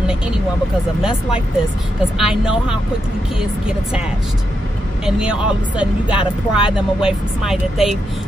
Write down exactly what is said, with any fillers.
to anyone because of a mess like this, because I know how quickly kids get attached. And then all of a sudden you got to pry them away from somebody that they've